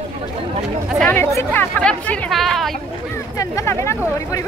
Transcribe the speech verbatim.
saya lihat sih, tak bisa kita, jangan tapi nak gori gori.